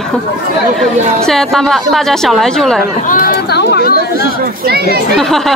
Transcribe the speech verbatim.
现在大妈大家想来就来了。